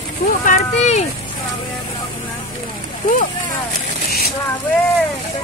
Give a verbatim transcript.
Bu, Karti. Bu.